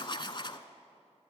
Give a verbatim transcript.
(no speech)